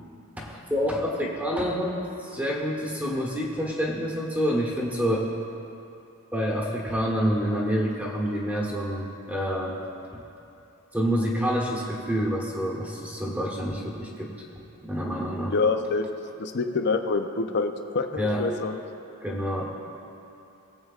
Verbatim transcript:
So auch Afrikaner haben sehr gutes so Musikverständnis und so. Und ich finde so, bei Afrikanern in Amerika haben die mehr so ein, äh, so ein musikalisches Gefühl, was, so, was es so in Deutschland nicht wirklich gibt, meiner Meinung nach. Ja, safe. Das liegt denen einfach im Blut halt. Ja, genau.